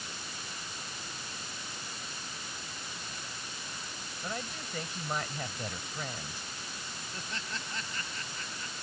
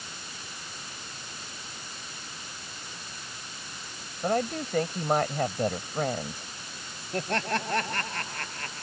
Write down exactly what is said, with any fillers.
But I do think he might have better friends.